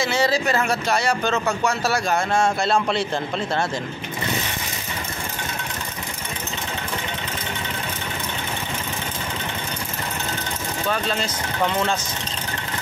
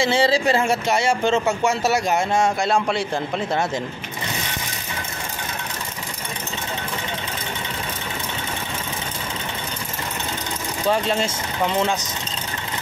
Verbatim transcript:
Nire-repair hanggat kaya, pero pagkuhan talaga na kailangan palitan, palitan natin. Huwag lang is pamunas.